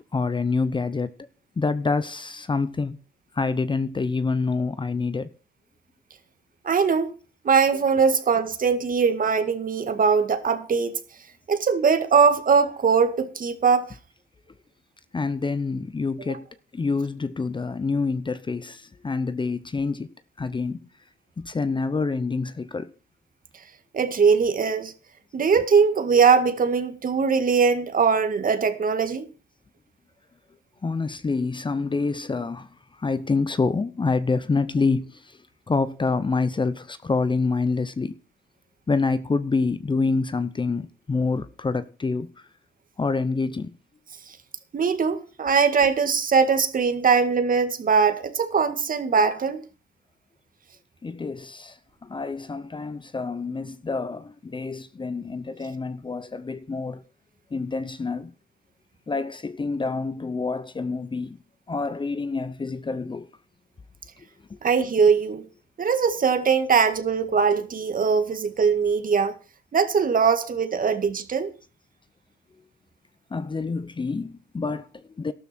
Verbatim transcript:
or a new gadget that does something I didn't even know I needed. I know my phone is constantly reminding me about the updates. It's a bit of a chore to keep up. And then you get used to the new interface and they change it again. It's a never ending cycle. It really is. Do you think we are becoming too reliant on uh, technology? Honestly, some days uh, I think so. I definitely caught uh, myself scrolling mindlessly when I could be doing something more productive or engaging. Me too. I try to set a screen time limits, but it's a constant battle. It is. I sometimes uh, miss the days when entertainment was a bit more intentional, like sitting down to watch a movie or reading a physical book. I hear you. There is a certain tangible quality of physical media that's lost with a digital. Absolutely, but then